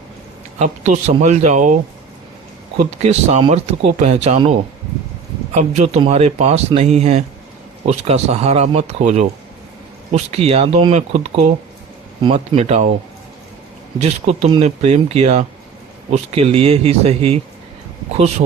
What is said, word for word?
अब तो संभल जाओ, खुद के सामर्थ्य को पहचानो। अब जो तुम्हारे पास नहीं है उसका सहारा मत खोजो। उसकी यादों में खुद को मत मिटाओ। जिसको तुमने प्रेम किया उसके लिए ही सही खुश हो